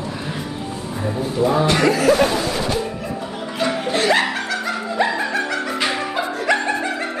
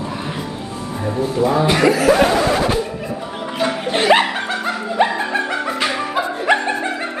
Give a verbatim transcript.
Ada butuh apa?